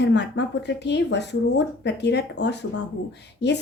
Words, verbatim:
धर्मात्मा पुत्र थे वसुरोध, प्रतिरथ और सुबाहु। ये